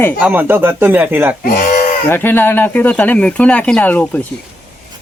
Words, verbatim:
આ મને તો ગત તો મેઠી લાગતી મેઠી ના નાખતી તો તને મીઠું નાખીને આલવું પછી